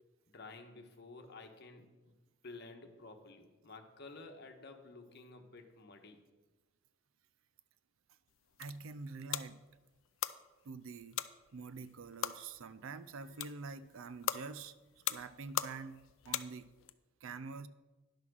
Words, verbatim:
drying before I can blend properly. My color end up looking a bit muddy. I can relate to the muddy colors. Sometimes I feel like I'm just slapping paint on the canvas.